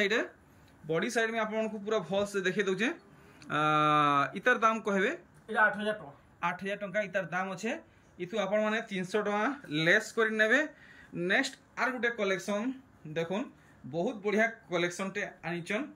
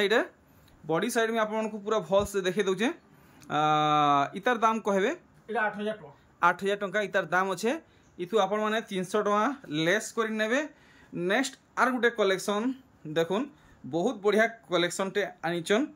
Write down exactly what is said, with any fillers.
ये body side में आपको पूरा भल से देखे दौचे इतार दाम कहबे आठ हजार टका आठ हजार टका इतार दाम अच्छे इथु आपण माने तीन सौ टका लेस करि नेबे। नेक्स्ट आर गुटे कलेक्शन देखुन बहुत बढ़िया कलेक्शन टे आनिचन